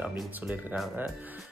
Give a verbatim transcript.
அப்படின்னு சொல்லியிருக்காங்க.